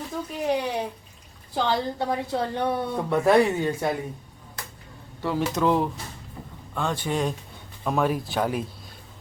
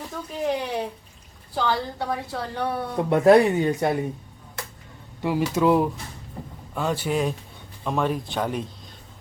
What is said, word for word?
તો કે ચોલ તમારી ચોલનો તો બતાવી દઈએ ચાલી. તો મિત્રો આ છે અમારી ચાલી.